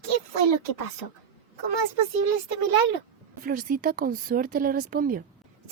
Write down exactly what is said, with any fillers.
¿Qué fue lo que pasó? ¿Cómo es posible este milagro? Florcita con suerte le respondió.